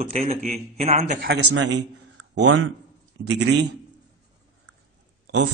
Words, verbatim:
كنت قايل لك ايه؟ هنا عندك حاجه اسمها ايه؟ one degree of